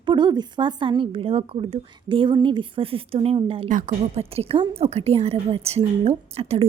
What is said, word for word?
ఇప్పుడు విశ్వాసాన్ని విడవకూడదు, దేవుణ్ణి విశ్వసిస్తూనే ఉండాలి. యాకోబు పత్రిక ఒకటి ఆరవ వచనంలో అతడు